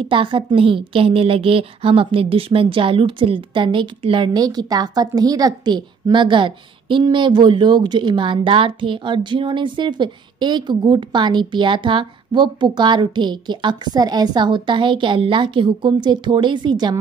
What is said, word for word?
ताकत नहीं। कहने लगे, हम अपने दुश्मन जालूत से लड़ने लड़ने की ताकत नहीं रखते, मगर इनमें वो लोग जो ईमानदार थे और जिन्होंने सिर्फ एक घूंट पानी पिया था, वो पुकार उठे कि अक्सर ऐसा होता है कि अल्लाह के हुक्म से थोड़ी सी जमा